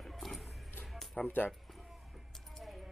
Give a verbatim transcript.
ทำจาก